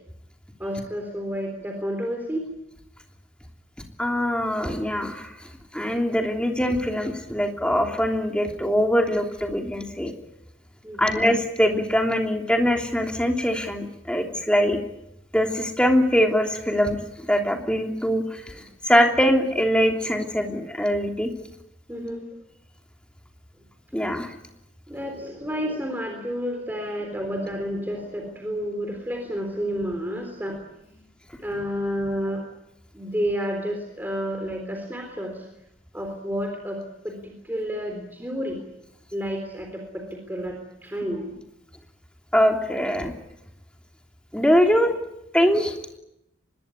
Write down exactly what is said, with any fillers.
Oscars avoid the controversy. Ah, yeah. And the religion films like often get overlooked, we can say, Mhm. unless they become an international sensation. It's like the system favors films that appeal to certain elite sensibility. Mhm. Yeah. That's why some argue that Avatar is just a true reflection of cinemas. Uh, they are just uh, like a snapshots of what a particular jury likes at a particular time. Okay. Do you think